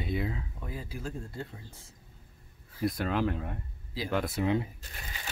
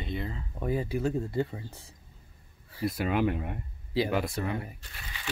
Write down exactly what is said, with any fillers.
Here. Oh yeah, dude, look at the difference. It's ceramic, right? Yeah. About a ceramic. ceramic.